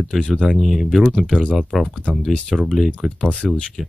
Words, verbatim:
То есть вот они берут, например, за отправку там двести рублей какой-то посылочки,